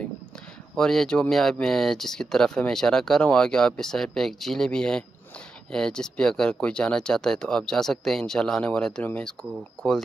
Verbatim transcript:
और ये जो मैं जिसकी तरफ मैं इशारा कर रहा हूँ आगे आप इस साइड पे एक झील भी है जिस पे अगर कोई जाना चाहता है तो आप जा सकते हैं। इंशाल्लाह आने वाले दिनों में इसको खोल